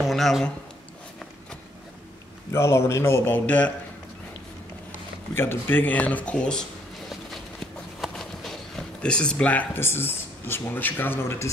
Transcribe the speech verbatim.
on that one. Y'all already know about that. We got the big end, of course. This is black. This is, just want to let you guys know that this